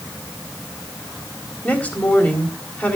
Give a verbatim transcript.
Next morning, having